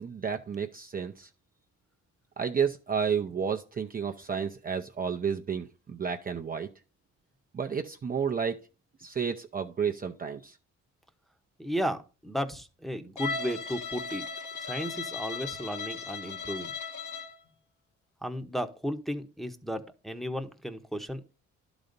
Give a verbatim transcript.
That makes sense. I guess I was thinking of science as always being black and white, but it's more like shades of gray sometimes. Yeah, that's a good way to put it. Science is always learning and improving. And the cool thing is that anyone can question